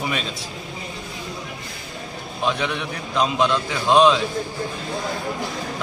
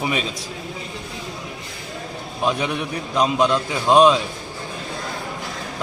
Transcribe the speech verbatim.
কমে গেছে। বাজারে যদি দাম বাড়াতে হয়